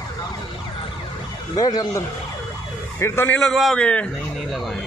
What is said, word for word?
बैठ अंदर। फिर तो नहीं लगवाओगे? नहीं नहीं लगवाएंगे।